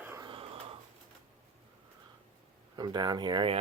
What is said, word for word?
I'm down here, yeah.